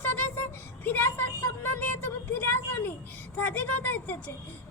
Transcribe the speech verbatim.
দেশে ফিরে আসার স্বপ্ন নিয়ে তুমি ফিরে আসোনি, স্বাধীনতা এসেছে।